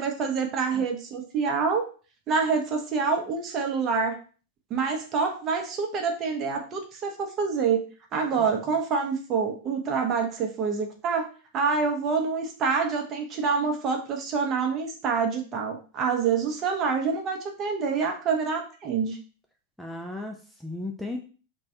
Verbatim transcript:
vai fazer para a rede social. Na rede social, um celular mais top vai super atender a tudo que você for fazer. Agora, conforme for o trabalho que você for executar, ah, eu vou num estádio, eu tenho que tirar uma foto profissional no estádio e tal. Às vezes o celular já não vai te atender e a câmera atende. Ah, sim, tem.